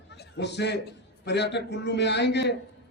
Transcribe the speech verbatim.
उससे पर्यटक कुल्लू में आएंगे